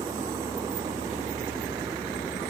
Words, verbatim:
(no speech)